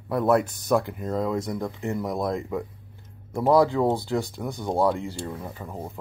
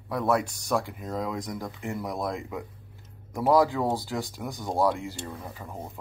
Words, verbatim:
My lights suck in here. I always end up in my light, but the modules just, and this is a lot easier when you're not trying to hold a phone.